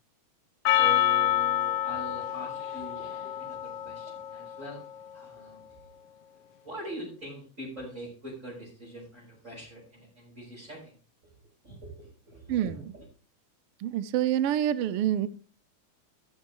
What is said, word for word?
So I'll ask you another question as well. Um, why do you think people make quicker decision under pressure in, in busy setting? Hmm. So, you know, you're